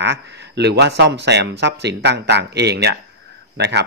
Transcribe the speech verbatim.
หรือว่าซ่อมแซมทรัพย์สินต่างๆเองเนี่ยนะครับ